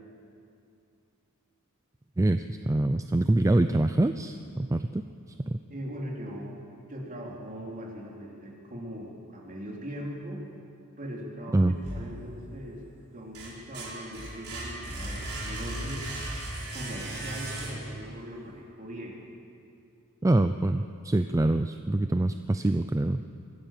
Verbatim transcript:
Está bastante complicado. ¿Y trabajas aparte? O sea, Eh, bueno, yo, yo trabajo básicamente como a medio tiempo, pero ese trabajo ah, a veces es- son unos trabajos donde uno tiene que administrar negocios comerciales, pero a veces no los manejo bien. ah, bueno, sí, claro, es un poquito más pasivo, creo.